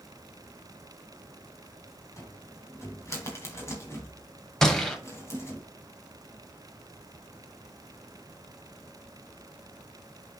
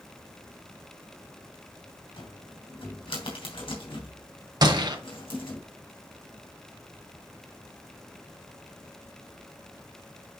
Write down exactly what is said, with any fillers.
(no speech)